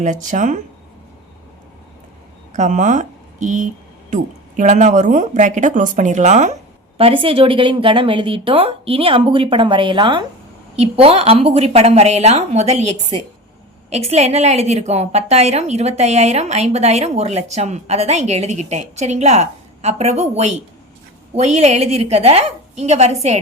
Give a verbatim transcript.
லட்சம் கமா இ டூ இவ்வளோ தான் வரும். ப்ராக்கெட்டை க்ளோஸ் பண்ணிடலாம். வரிசை ஜோடிகளின் கணம் எழுதிட்டோம். இனி அம்புகுறி படம் வரையலாம். இப்போ அம்புகுறி படம் வரையலாம். முதல் எக்ஸ் எக்ஸில் என்னெல்லாம் எழுதியிருக்கோம்? பத்தாயிரம், இருபத்தையாயிரம், ஐம்பதாயிரம், ஒரு லட்சம். அதை தான் இங்கே எழுதிக்கிட்டேன். சரிங்களா? அப்புறம் ஒய் ஒய்யில் எழுதியிருக்கத இங்கே வரிசை